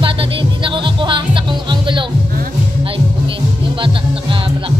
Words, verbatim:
bata din, hindi na ako kakuha sa kung anggulo. Ha? Ay, okay. Yung bata naka-black.